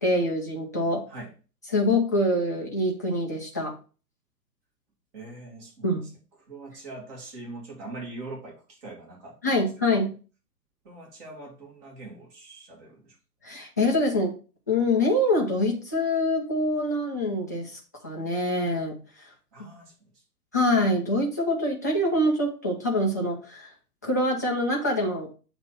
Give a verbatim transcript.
て、友人と。はい。すごくいい国でした。ええ、そううん。なんですね。クロアチア、私もちょっとあんまりヨーロッパ行く機会がなかったんですはい、けど、はい。クロアチアはどんな言語を喋るんでしょえーとですね、うん、メインはドイツ語なんですかね。う。ああ、そうです。はい、ドイツ語とイタリア語もちょっと多分そのクロアチアの中でも